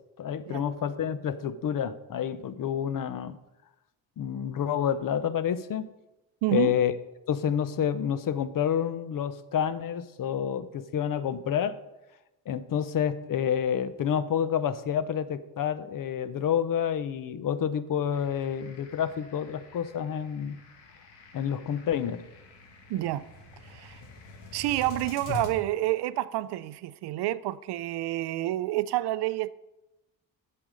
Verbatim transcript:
Ahí tenemos falta de infraestructura ahí porque hubo una, un robo de plata, parece. Uh-huh. eh, entonces no se, no se compraron los scanners o que se iban a comprar. Entonces eh, tenemos poca capacidad para detectar eh, droga y otro tipo de, de tráfico, otras cosas en, en los containers. Ya. Sí, hombre, yo, a ver, es, es bastante difícil, ¿eh? Porque hecha la ley